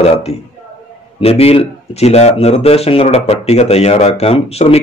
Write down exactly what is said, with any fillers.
പദാർത്ഥി. നബിയിൽ ചില നിർദ്ദേശങ്ങളുടെ പട്ടിക തയ്യാറാക്കാൻ ശ്രമിക്കും.